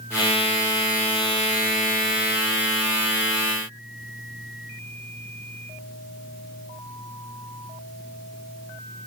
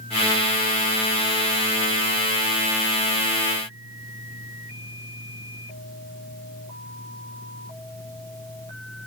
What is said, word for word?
(no speech)